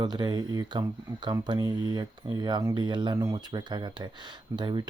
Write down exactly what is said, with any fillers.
ಹೋದರೆ ಈ ಕಂ ಕಂಪನಿ ಈ ಈ ಅಂಗಡಿ ಎಲ್ಲನೂ ಮುಚ್ಚಬೇಕಾಗತ್ತೆ. ದಯವಿಟ್ಟು